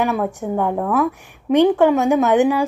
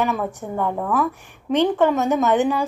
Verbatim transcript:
நம்ம வச்சுருந்தாலும் மீன் குழம்பு வந்து மறுநாள்